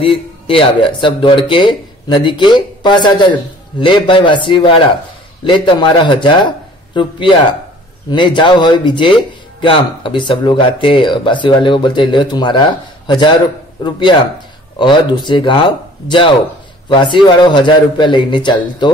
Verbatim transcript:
એ આવ્યા શબ્દ દોડ કે નદી કે પાસ आता ले भाई वासरी वाला ले तुम्हारा हजार रुपया ने जाओ हो बीजे गांव। अभी सब लोग आते बांसुरी वाले को बोलते ले तुम्हारा हजार रुपया और दूसरे गांव जाओ। वासरी वालों हजार रुपया लेने चल तो